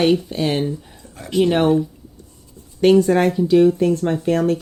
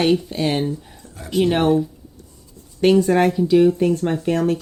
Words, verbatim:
life and, Absolutely. you know, things that I can do, things my family